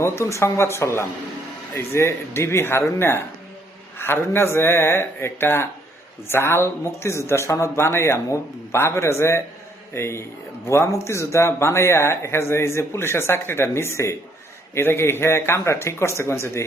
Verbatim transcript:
নতুন সংবাদ শুনলাম, এই যে ডিবি হারুন্যা হারুন্যা যে একটা জাল মুক্তিযোদ্ধা সনদ বানাইয়া বাপের যে এই ভুয়া মুক্তিযোদ্ধা বানাইয়া হে যে এই যে পুলিশের চাকরিটা নিচ্ছে, এটা কি হে কামটা ঠিক করছে কোন?